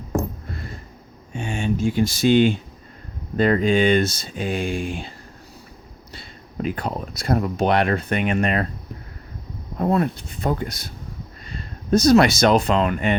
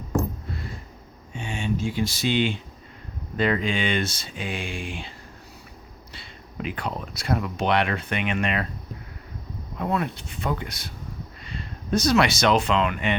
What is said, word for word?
And you can see there is a, what do you call it? It's kind of a bladder thing in there. I want it to focus. This is my cell phone, and